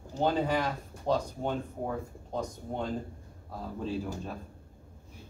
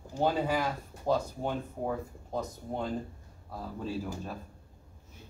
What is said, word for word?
one half plus one fourth plus one. Uh, what are you doing, Jeff?